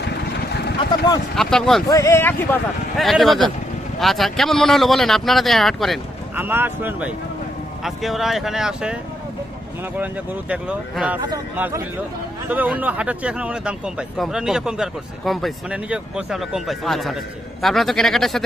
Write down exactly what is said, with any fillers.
আফতাবগঞ্জ আফতাবগঞ্জ ওই একই বাজার একই বাজার। আচ্ছা, কেমন মনে হলো বলেন, আপনারা যে হাট করেন? আমার শুনেন ভাই, আজকে ওরা এখানে আসে, মনে করেন যে গরু দেখলো, মাল কিনলো, তবে অন্য হাটের চেয়ে এখানে অনেক দাম কম পাইছে, ওরা নিজে কম্পেয়ার করছে, কম পাইছে মানে নিজে বলছে আমরা কম পাইছি। আপনারা তো কেনাকাটার সাথে